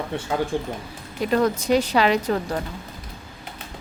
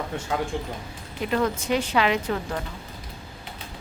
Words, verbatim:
আপনার সাড়ে চোদ্দ আনা। এটা হচ্ছে সাড়ে চোদ্দ আনা।